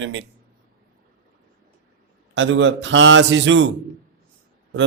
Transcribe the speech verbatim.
limit. Aduga tha sisu